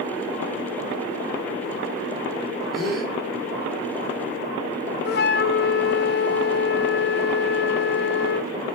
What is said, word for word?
(no speech)